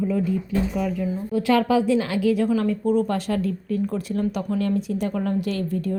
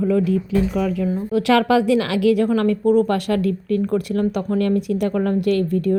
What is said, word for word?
হলো deep clean করার জন্য। তো চার পাঁচ দিন আগে যখন আমি পুরো বাসা ডিপ ক্লিন করছিলাম তখনই আমি চিন্তা করলাম যে এই ভিডিও